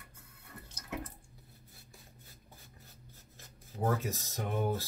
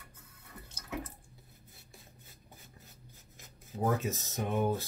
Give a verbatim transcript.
Work is so,